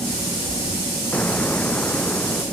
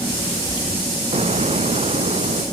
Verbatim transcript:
(no speech)